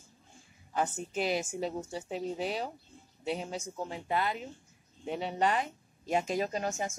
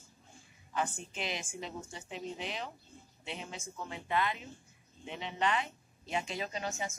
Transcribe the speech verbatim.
Así que si les gustó este video, déjenme su comentario, denle like, y aquellos que no sean